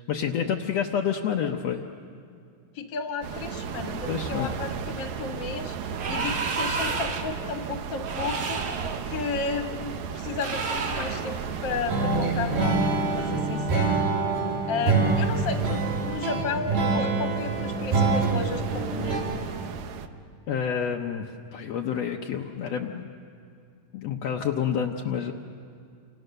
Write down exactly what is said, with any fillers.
Mas sim, então tu ficaste lá duas semanas, não foi? Fiquei lá três semanas, eu fiquei lá praticamente um mês e vi que fiquei tão pouco, tão pouco, tão pouco que precisava de muito mais tempo para, para voltar, para ser sincero. Uh, eu não sei, no Japão, qual foi a tua experiência com as lojas de complemento? Uh, eu adorei aquilo, era um bocado redundante, mas